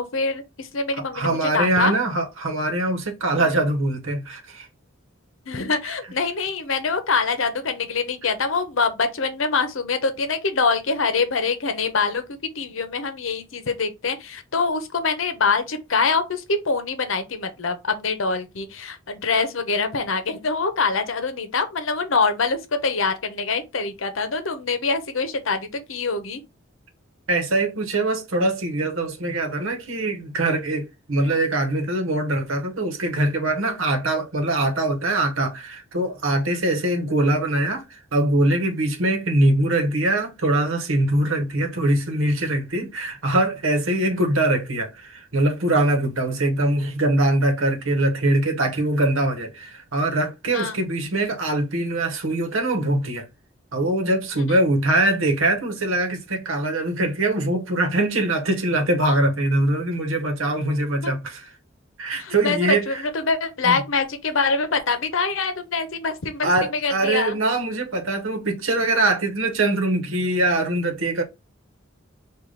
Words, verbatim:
तो फिर इसलिए मेरी ह- मम्मी ने मुझे हमारे यहाँ डांटा। ना ह- हमारे यहाँ उसे काला जादू बोलते हैं। नहीं नहीं, मैंने वो काला जादू करने के लिए नहीं किया था। वो ब- बचपन में मासूमियत होती है ना, कि डॉल के हरे भरे घने बालों, क्योंकि टीवियों में हम यही चीजें देखते हैं। तो उसको मैंने बाल चिपकाए और फिर उसकी पोनी बनाई थी, मतलब अपने डॉल की ड्रेस वगैरह पहना के। तो वो काला जादू नहीं था, मतलब वो नॉर्मल उसको तैयार करने का एक तरीका था। तो तुमने भी ऐसी कोई शैतानी तो की होगी। ऐसा ही कुछ है, बस थोड़ा सीरियस था। उसमें क्या था ना कि घर एक मतलब एक आदमी था जो बहुत डरता था, तो उसके घर के बाहर ना आटा, मतलब आटा होता है आटा, तो आटे से ऐसे एक गोला बनाया और गोले के बीच में एक नींबू रख दिया, थोड़ा सा सिंदूर रख दिया, थोड़ी सी मिर्च रख दी और ऐसे ही एक गुड्डा रख दिया, मतलब पुराना गुड्डा, उसे एकदम गंदा अंदा करके लथेड़ के ताकि वो गंदा हो जाए, और रख के उसके हाँ। बीच में एक आलपीन या सुई होता है ना, वो भोंक दिया। और वो जब सुबह हम्म। उठा है देखा है तो उसे लगा कि इसने काला जादू कर दिया। वो पूरा टाइम चिल्लाते चिल्लाते भाग रहा था इधर उधर कि मुझे बचाओ मुझे बचाओ। तो वैसे ये बचपन में तुम्हें ब्लैक मैजिक के बारे में पता भी था, या तुमने ऐसी मस्ती आ, मस्ती में कर अरे दिया? ना मुझे पता था, वो पिक्चर वगैरह आती थी ना, चंद्रमुखी या अरुंधति का,